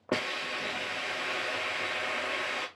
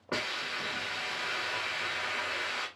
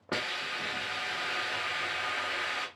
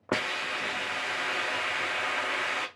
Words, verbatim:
(no speech)